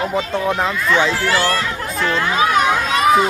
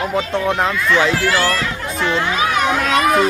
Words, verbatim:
อบตน้ำสวยพี่น้องศูนย์